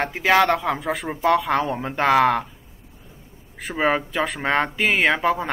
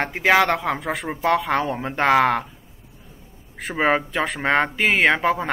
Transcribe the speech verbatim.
D D R 的话，我们说是不是包含我们的，是不是叫什么呀？定义元包括哪？